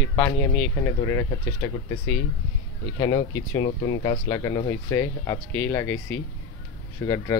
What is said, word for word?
পানি আমি এখানে ধরে রাখার চেষ্টা করতেছি। এখানেও কিছু নতুন গাছ লাগানো হয়েছে, আজকেই লাগাইছি সুগার ড্রাগন।